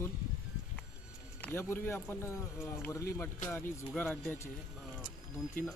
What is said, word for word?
यापूर्वी आपण वरली मटका आणि जुगार अड्ड्याचे दोन तीन